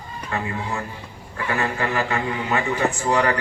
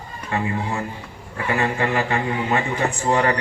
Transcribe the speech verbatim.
Kami mohon, perkenankanlah kami memadukan suara